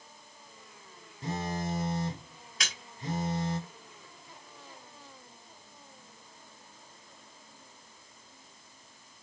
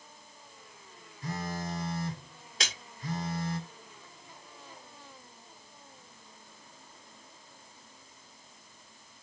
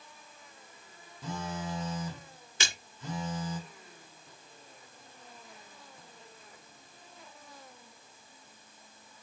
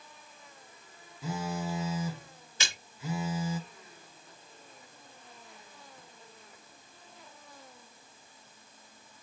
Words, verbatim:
(no speech)